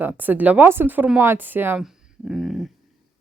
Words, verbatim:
Так, це для вас інформація.